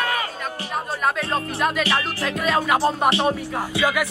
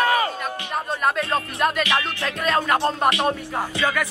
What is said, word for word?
Cuidado, la velocidad de la luz te crea una bomba atómica. Yo que